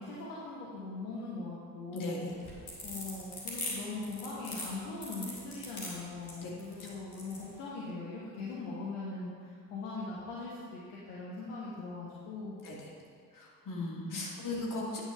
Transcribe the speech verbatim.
채소 같은 것도 못 먹는 것 같고 네네. 어 그리고 너무 건강에 안 좋은 음식들이잖아요. 네 그래서 그쵸. 너무 걱정이 돼요. '이렇게 계속 먹으면은 건강이 나빠질 수도 있겠다.' 이런 생각이 들어 가지고 네네네. 음. 그 그 걱정